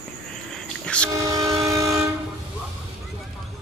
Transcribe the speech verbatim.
Ex